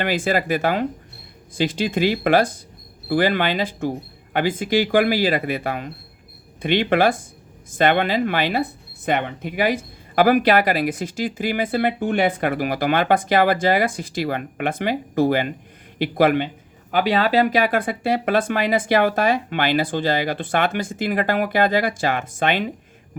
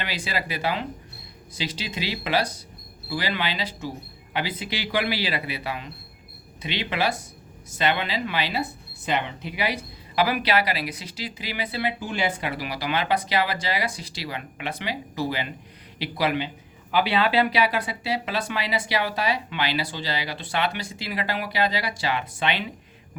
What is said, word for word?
मैं इसे रख देता हूँ sixty three plus two N minus two. अब इसी के इक्वल में ये रख देता हूँ three plus seven N minus seven. ठीक है गाइज, अब हम क्या करेंगे, सिक्सटी थ्री में से मैं टू लेस कर दूंगा तो हमारे पास क्या बच जाएगा सिक्सटी वन प्लस में टू एन इक्वल में। अब यहाँ पे हम क्या कर सकते हैं, प्लस माइनस क्या होता है माइनस हो जाएगा, तो सात में से तीन घटाऊंगा क्या आ जाएगा चार, साइन